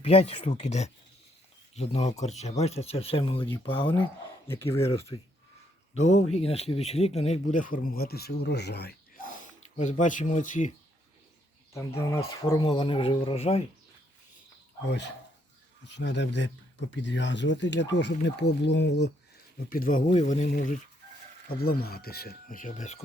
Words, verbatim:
п'ять штук іде з одного корча. Бачите, це все молоді пагони, які виростуть довгі, і на слідуючий рік на них буде формуватися урожай. Ось бачимо оці, там де у нас сформований вже урожай. Ось. Треба буде попідв'язувати для того, щоб не пообломувало. Під вагою вони можуть обламатися. Ось